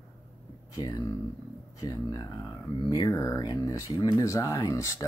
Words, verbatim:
can can uh, mirror in this human design stuff.